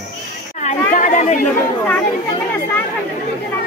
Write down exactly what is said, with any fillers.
Ada